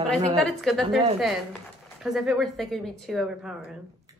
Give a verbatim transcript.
But I think that it's good that they're thin, because if it were thick, it'd be too overpowering.